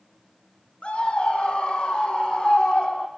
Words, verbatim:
(no speech)